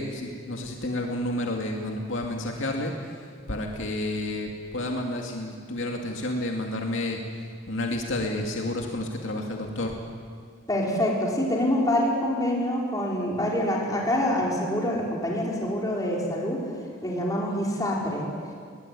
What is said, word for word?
no sé si tenga algún número de donde pueda mensajearle para que pueda mandar, si tuviera la atención de mandarme una lista de seguros con los que trabaja el doctor. Perfecto, sí, tenemos varios convenios con varios, acá al seguro, las compañías de seguro de salud les llamamos ISAPRE.